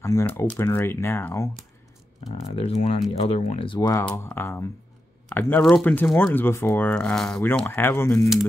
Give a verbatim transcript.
I'm going to open right now. Uh, there's one on the other one as well. Um, I've never opened Tim Hortons before. Uh, we don't have them in the